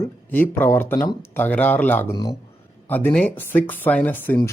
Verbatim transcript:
ഈ പ്രവർത്തനം തകരാറിലാകുന്നു. അതിനെ സിക്സ് സൈനസ് സിൻഡ്രോം